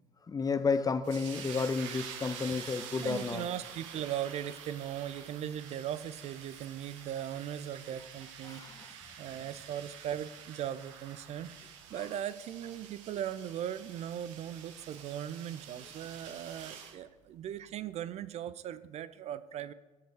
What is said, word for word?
nearby company regarding this company is uh, good Yeah, or you can not. ask people about it if they know. You can visit their offices. You can meet the owners of that company. Uh, as far as private jobs are concerned, but I think people around the world now don't look for government jobs. Uh, yeah, do you think government jobs are better or private?